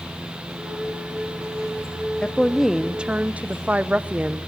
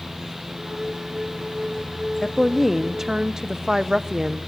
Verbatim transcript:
Eponine turned to the five ruffians.